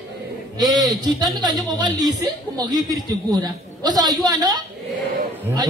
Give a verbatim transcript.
Eh, chito ni kanyo ko lisi kumagibirchi kura. Osa yu ano?